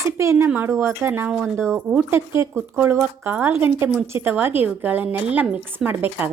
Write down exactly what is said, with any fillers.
ರೆಸಿಪಿಯನ್ನು ಮಾಡುವಾಗ ನಾವು ಒಂದು ಊಟಕ್ಕೆ ಕೂತ್ಕೊಳ್ಳುವ ಕಾಲು ಗಂಟೆ ಮುಂಚಿತವಾಗಿ ಇವುಗಳನ್ನೆಲ್ಲ ಮಿಕ್ಸ್ ಮಾಡಬೇಕಾಗುತ್ತೆ.